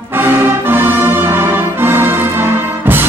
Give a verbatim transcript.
(no speech)